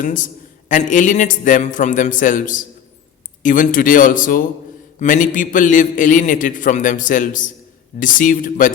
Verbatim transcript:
and alienates them from themselves. Even today also, many people live alienated from themselves, deceived by the